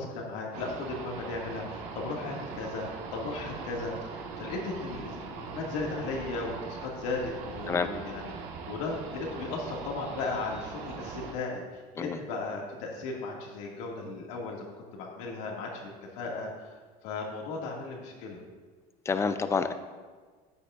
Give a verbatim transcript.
مسابقات، لأ خُد الولد اعملها، طب روح اعمل كذا، طب روح هات كذا، فلقيت إن الالتزامات زادت عليّا والتاسكات زادت و تمام. ويعني وده لقيته بيأثّر طبعًا بقى على الشغل الأساسي بتاعي، لقيت إمم. بقى في تأثير ما عادش زي الجودة الأول زي ما كنت باعملها، ما عادش بالكفاءة، فالموضوع ده عامل لي مشكلة. طبعًا